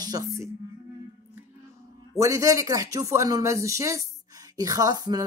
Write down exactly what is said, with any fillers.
الشخصي. ولذلك راح تشوفوا أنه المازوشيست يخاف من